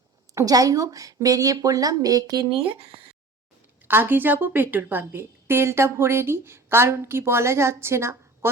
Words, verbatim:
যাই হোক বেরিয়ে পড়লাম মেয়েকে নিয়ে। আগে যাব পেট্রোল পাম্পে, তেলটা ভরে নিই, কারণ কি বলা যাচ্ছে না